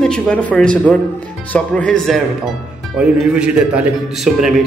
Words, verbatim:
Ativando o fornecedor só para o reserva, então olha o nível de detalhe aqui do sombreamento